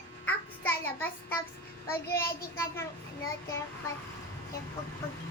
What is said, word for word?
ako sa labas, tapos mag-ready ka ng ano, dapat